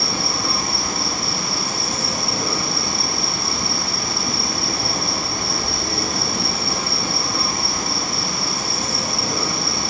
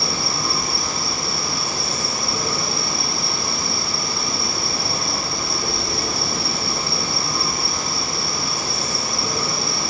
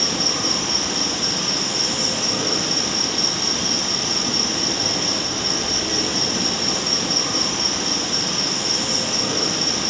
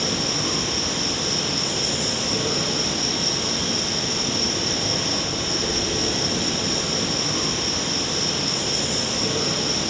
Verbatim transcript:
(no speech)